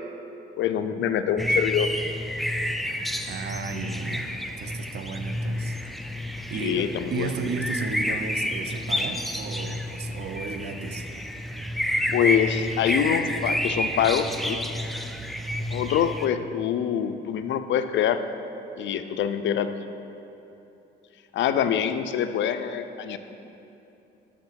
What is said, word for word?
Güey, no me meto en un servidor. Ay, esto está bueno entonces. ¿Y, y, ¿y estos servidores eh, se pagan o, o es gratis? Pues hay unos que son pagos, sí. Otros, pues tú, tú mismo los puedes crear y es totalmente gratis. Ah, también se le puede añadir